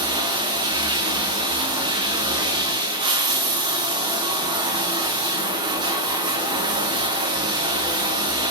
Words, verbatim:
(no speech)